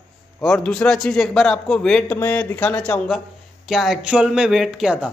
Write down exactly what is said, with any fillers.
और दूसरा चीज़ एक बार आपको वेट में दिखाना चाहूँगा, क्या एक्चुअल में वेट क्या था।